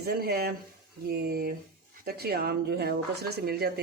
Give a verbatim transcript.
Season है, ये कच्चे आम जो है वो कसरत से मिल जाते हैं।